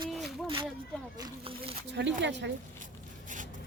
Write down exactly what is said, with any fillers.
છડી ક્યાં છડી